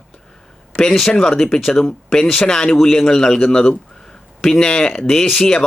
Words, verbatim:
pension വർദ്ധിപ്പിച്ചതും pension ആനുകൂല്യങ്ങൾ നൽകുന്നതും പിന്നെ ദേശീയ